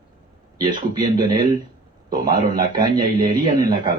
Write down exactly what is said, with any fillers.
Y escupiendo en él, tomaron la caña y le herían en la cabeza.